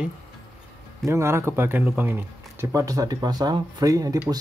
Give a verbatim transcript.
ini mengarah ke bagian lubang ini. Cepat saat dipasang, free, nanti posisi